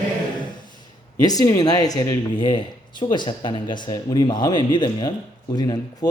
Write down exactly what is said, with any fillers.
예수님이 나의 죄를 위해 죽으셨다는 것을 우리 마음에 믿으면 우리는 구원